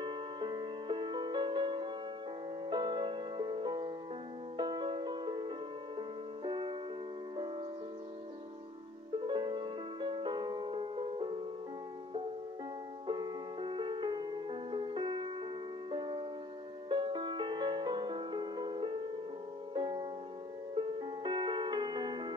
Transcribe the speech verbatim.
(no speech)